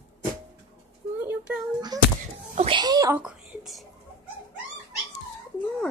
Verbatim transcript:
Want your belly? Okay, I'll quit. Lord.